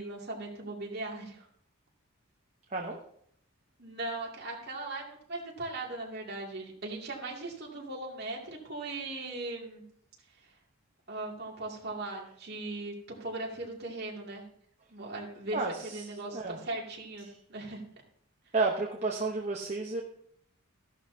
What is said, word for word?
Lançamento imobiliário. Ah, não? Não, aquela lá é muito mais detalhada, na verdade. A gente é mais de estudo volumétrico e... Uh, como eu posso falar? De topografia do terreno, né? Ver ah, se aquele negócio é. tá certinho. É, a preocupação de vocês é